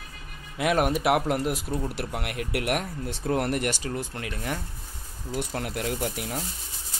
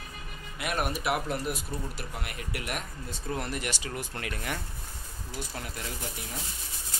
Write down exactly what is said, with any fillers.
மேலே வந்து டாப்பில் வந்து ஸ்க்ரூ கொடுத்துருப்பாங்க ஹெட்டில். இந்த ஸ்க்ரூவை வந்து ஜஸ்ட்டு லூஸ் பண்ணிவிடுங்க. லூஸ் பண்ண பிறகு பார்த்தீங்கன்னா